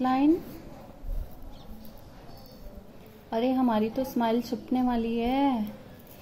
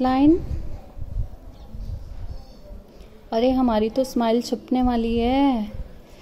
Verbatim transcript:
Line. अरे हमारी तो स्माइल छपने वाली है।